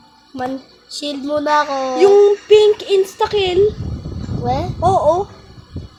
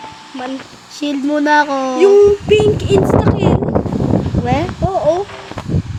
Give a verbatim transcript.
Man, shield muna ako. Yung pink insta-kill? We? Oo.